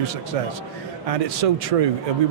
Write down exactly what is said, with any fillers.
success. And it's so true. We